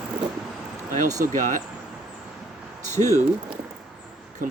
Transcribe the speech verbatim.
I also got two